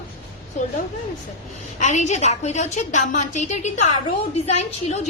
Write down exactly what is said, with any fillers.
Sold out হয়ে গেছে। আর এই যে দেখো এটা হচ্ছে দামান, এটার কিন্তু আরো ডিজাইন ছিল